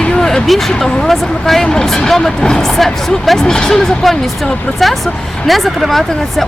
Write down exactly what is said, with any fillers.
Більше того, ми вас закликаємо усвідомити все, всю, весь, всю незаконність цього процесу, не закривати на це